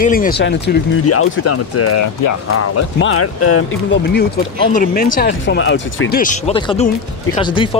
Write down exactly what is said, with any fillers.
Leerlingen zijn natuurlijk nu die outfit aan het uh, ja, halen. Maar uh, ik ben wel benieuwd wat andere mensen eigenlijk van mijn outfit vinden. Dus wat ik ga doen, ik ga ze drie